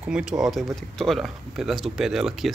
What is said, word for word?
Ficou muito alto, aí vai ter que torar um pedaço do pé dela aqui.